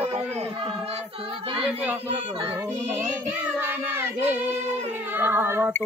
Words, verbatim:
दीवाना